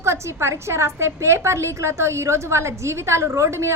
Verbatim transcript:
వచ్చి పరీక్ష రాస్తే పేపర్ లీక్లతో ఈ రోజు వాళ్ళ జీవితాలు రోడ్డు మీద